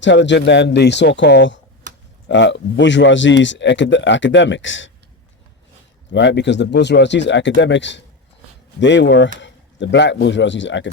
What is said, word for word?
intelligent than the so-called uh, bourgeoisie's acad academics, right? Because the bourgeoisie's academics, they were the black bourgeoisie's academics.